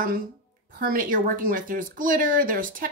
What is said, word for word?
um, permanent you're working with. There's glitter, there's texture.